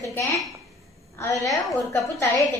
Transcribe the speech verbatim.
அதுல ஒரு கப்பு தழையை